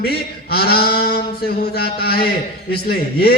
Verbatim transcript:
भी आराम से हो जाता है। इसलिए ये